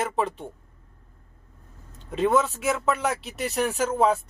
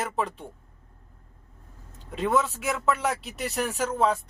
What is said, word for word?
Gear पडतो. Reverse gear पडला की ते सेन्सर वाच